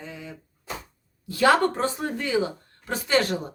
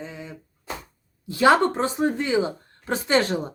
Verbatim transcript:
я би прослідила, простежила,